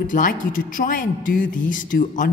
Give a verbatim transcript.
I would like you to try and do these two on